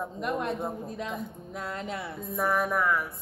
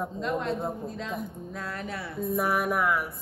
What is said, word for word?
nga wajulira nana nana